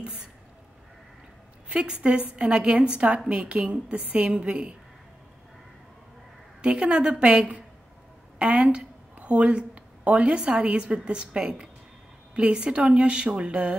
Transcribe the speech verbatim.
Fix this and again start making the same way. Take another peg and hold all your saris with this peg. Place it on your shoulder